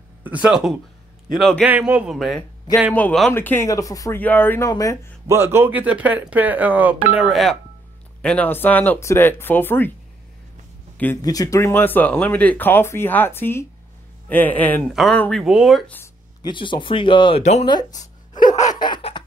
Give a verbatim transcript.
So, you know, game over, man. Game over. I'm the king of the for free. You already know, man. But go get that pa pa uh, Panera app and uh, sign up to that for free. Get, get you three months of unlimited coffee, hot tea, and, and earn rewards. Get you some free uh, donuts.